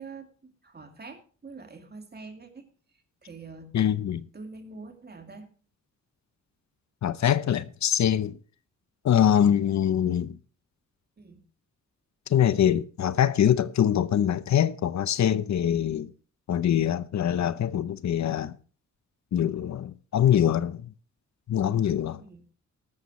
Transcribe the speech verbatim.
ờ, Hòa Phát với lại Hoa Sen ấy, thì ờ, Ừ. tôi nên mua cái nào ta? Hòa Phát với lại sen. Ờm, Ừ. cái này thì Hòa Phát chủ yếu tập trung vào bên mảng thép, còn Hoa Sen thì nội địa lại là các vùng thì à, nhựa, ống nhựa, ống nhựa. Ừ.